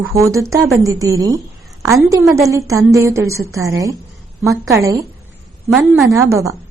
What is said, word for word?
ಓದುತ್ತಾ ಬಂದಿದ್ದೀರಿ. ಅಂತಿಮದಲ್ಲಿ ತಂದೆಯು ತಿಳಿಸುತ್ತಾರೆ, ಮಕ್ಕಳೇ, ಮನ್ಮನ ಭವ.